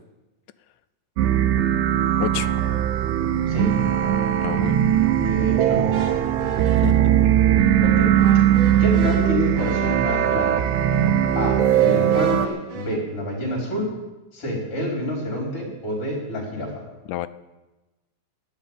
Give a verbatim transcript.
ocho. Ah, oui. ¿Qué animal tiene corazón en mar claro? A, el elefante, B, la ballena azul, C, el rinoceronte o D, la jirafa. La